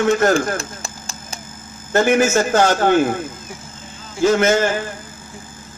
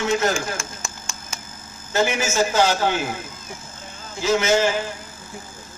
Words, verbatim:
Metre चल ही नहीं सकता आदमी। ये मैं